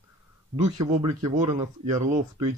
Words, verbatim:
Духи в облике воронов и орлов то и